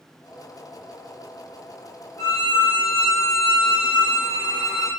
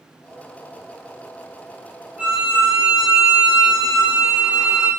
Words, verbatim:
(no speech)